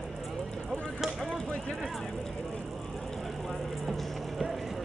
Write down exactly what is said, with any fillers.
I want to play tennis.